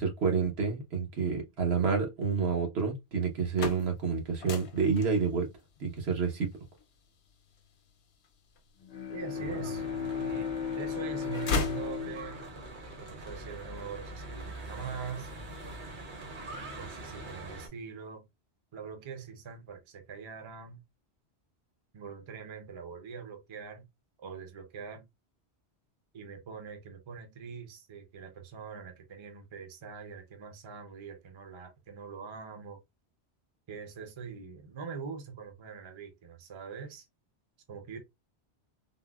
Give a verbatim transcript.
ser coherente en que al amar uno a otro tiene que ser una comunicación de ida y de vuelta, tiene que ser recíproco. Sí, así es. Eso es el doble, entonces no necesita más, necesita un estilo. La bloqueé ese instante para que se callara, involuntariamente la volví a bloquear o desbloquear. Y me pone, que me pone triste que la persona a la que tenía en un pedestal y a la que más amo diga que no, la, que no lo amo, que es esto, y no me gusta cuando ponen a la víctima, ¿sabes? Es como que